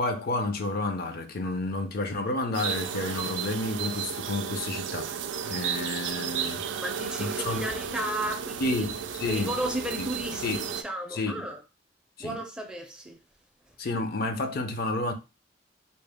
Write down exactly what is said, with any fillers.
Qua e qua non ci vorrò andare perché non, non ti facevano proprio andare perché avevano problemi con, questo, con queste città. Eh, Ma dici criminalità, sì, sì, pericolosi per i turisti, sì, diciamo. Sì, ah, sì. Buono a sapersi. Sì, no, ma infatti non ti fanno proprio